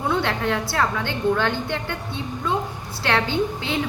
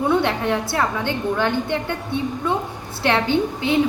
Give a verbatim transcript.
এখনও দেখা যাচ্ছে আপনাদের গোড়ালিতে একটা তীব্র স্ট্যাবিং পেন